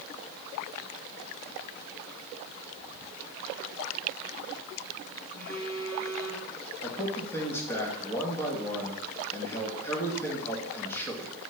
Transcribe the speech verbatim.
I put the things back one by one and held everything up and shook it.